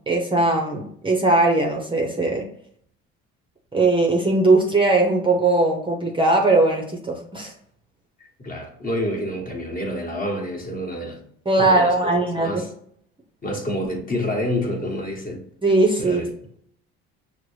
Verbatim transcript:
esa, esa área, no sé, ese, eh, esa industria es un poco complicada, pero bueno, es chistoso. Claro, no me imagino un camionero de Alabama, debe ser una de las, una de Claro, las cosas imagínate. más, más como de tierra adentro, como dicen. Sí, Pero sí.